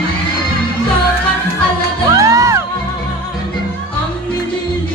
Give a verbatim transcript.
(no speech)